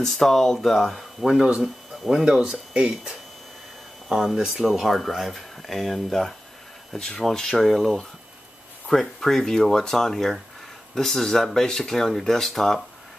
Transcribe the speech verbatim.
Installed uh, Windows Windows eight on this little hard drive, and uh, I just want to show you a little quick preview of what's on here. This is uh, basically on your desktop.